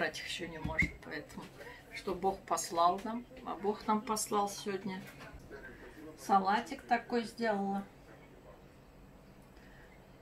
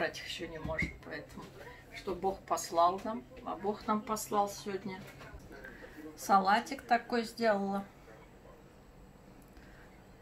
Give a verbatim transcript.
Их еще не может, поэтому что Бог послал нам, а Бог нам послал сегодня. Салатик такой сделала.